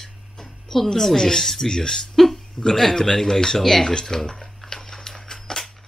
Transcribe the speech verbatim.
Puns no, we just, we just, we're going to eat them anyway, so yeah. we just thought.